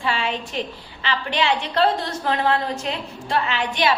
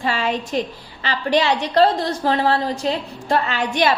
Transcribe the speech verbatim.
થાય છે। આપણે આજે કયો દોષ ભણવાનો છે? તો આજે